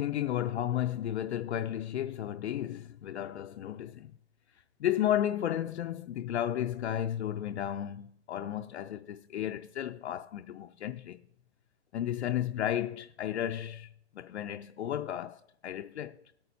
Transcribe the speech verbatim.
Thinking about how much the weather quietly shapes our days without us noticing. This morning, for instance, the cloudy sky slowed me down, almost as if this air itself asked me to move gently. When the sun is bright, I rush, but when it's overcast, I reflect.